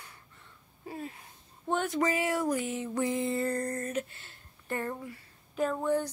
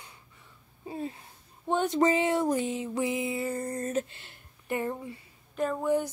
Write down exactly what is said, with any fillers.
was really weird. There, there was